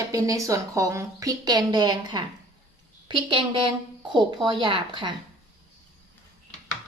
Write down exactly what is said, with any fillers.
จะเป็นในส่วนของพริกแกงแดงค่ะพริกแกงแดงโขลกพอหยาบค่ะ